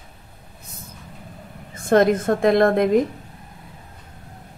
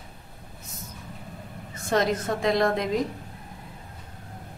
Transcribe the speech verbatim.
ସୋରିଷ ତେଲ ଦେବି।